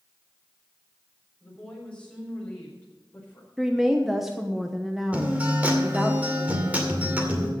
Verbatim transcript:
The boy was soon relieved, but for... He remained thus for more than an hour, without...